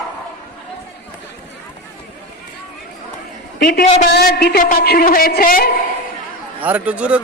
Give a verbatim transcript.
দ্বিতীয়বার দ্বিতীয় পাক শুরু হয়েছে। আর একটু জোরে